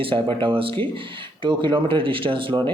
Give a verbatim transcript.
cyber టవర్స్కి two kilometre డిస్టెన్స్లోనే